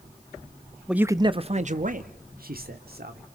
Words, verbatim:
Well, you could never find your way, she said, sobbing.